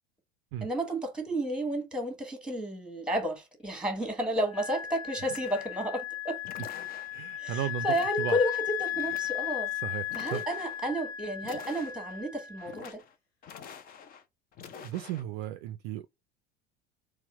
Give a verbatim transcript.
إمم. إنما تنتقدني ليه وأنت وأنت فيك العِبَر، يعني أنا لو مسكتك مش هاسيبك النهارده. هنقعد ننتقد فيعني في كل بعض. واحد يفضل في نَفْسه آه. صحيح. فهل طب أنا أنا يعني هل أنا متعنتة في الموضوع ده؟ بُصّي، هو أنتِ